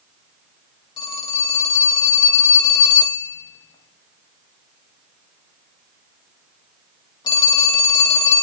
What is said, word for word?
(no speech)